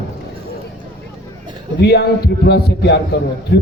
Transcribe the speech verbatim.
रियांग त्रिपुरा से प्यार करो।